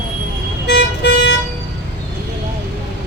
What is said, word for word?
(no speech)